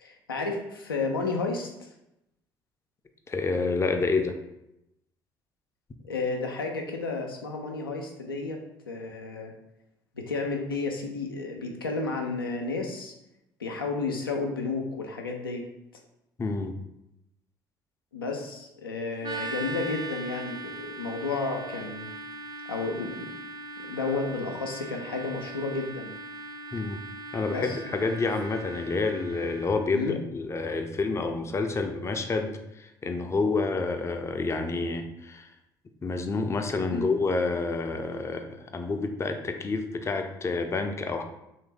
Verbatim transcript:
عارف ماني هايست؟ آه، لا، ده ايه ده؟ ده حاجة كده اسمها ماني هايست ديت. آه، بتعمل ايه يا سيدي؟ آه، بيتكلم عن آه، ناس بيحاولوا يسرقوا البنوك والحاجات دي. مم. بس آه، جميلة جدا يعني. الموضوع كان، او ال- دوت بالاخص كان حاجة مشهورة جدا. مم. انا بحب بس الحاجات دي عامة، اللي هي اللي هو بيبدأ امم ال- الفيلم او المسلسل بمشهد ان هو آه، يعني مزنوق مثلا امم جوه آه، انبوبة بقى التكييف بتاعت بنك او